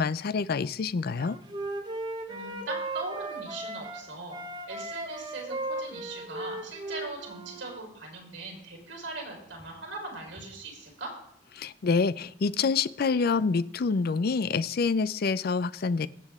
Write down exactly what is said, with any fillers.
한 사례가 있으신가요? 음, 딱 떠오르는 이슈는 없어. 에스엔에스에서 커진 이슈가 실제로 정치적으로 반영된 대표 사례가 있다면 하나만 알려줄 수 있을까? 네, 이천십팔 년 미투 운동이 에스엔에스에서 확산됐고